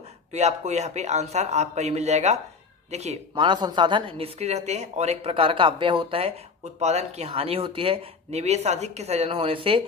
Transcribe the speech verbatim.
तो ये आपको यहाँ पे आंसर आपका ये मिल जाएगा। देखिए, मानव संसाधन निष्क्रिय रहते हैं और एक प्रकार का अपव्यय होता है, उत्पादन की हानि होती है, निवेश अधिक के सृजन होने से